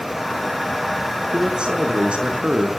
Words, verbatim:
To its sideways the curve